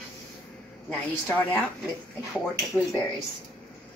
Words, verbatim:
Now you start out with a quart of blueberries.